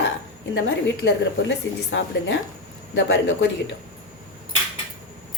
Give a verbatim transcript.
இந்த மாதிரி வீட்டில் இருக்கிற பொருளை செஞ்சு சாப்பிடுங்க. இந்த பாருங்கள் கொதிக்கட்டும்.